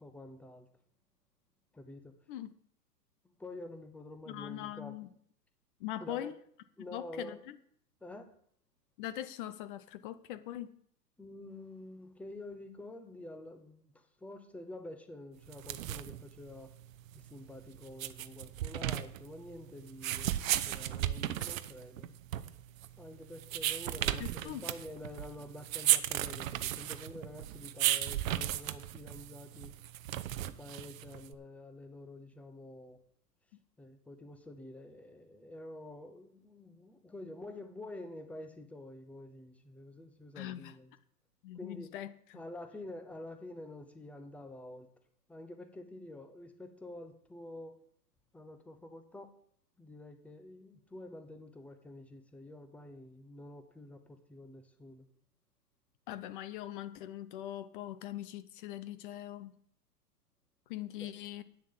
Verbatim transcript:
o quant'altro, capito? Mm. Poi io non mi potrò mai No, dimenticare. no. Ma poi? Da, Altre coppie da no, te? eh? Da te ci sono state altre coppie poi? Mm, che io ricordi, al- forse, vabbè, c'è- c'era qualcuno che faceva il simpaticone con qualcun altro, ma niente di eccezionale, non, non credo. Anche perché comunque le E nostre tu? compagne erano abbastanza appena perché comunque i ragazzi di paese, erano fidanzati in paese alle, alle loro, diciamo, eh, come ti posso dire, eh, erano, mm, come dire, moglie buone nei paesi tuoi, come si dice, si usa, si usa dire. Il Quindi detto. alla fine, alla fine non si andava oltre, anche perché ti dirò, rispetto al tuo, alla tua facoltà, direi che tu hai mantenuto qualche amicizia, io ormai non ho più rapporti con nessuno. Vabbè, ma io ho mantenuto poche amicizie del liceo, Beh, quindi...